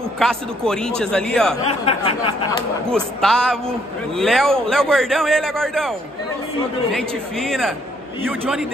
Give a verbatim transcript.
O Cássio do Corinthians ali, ó. Gustavo. Léo, Léo Gordão, ele é Gordão. Gente fina. E o Johnny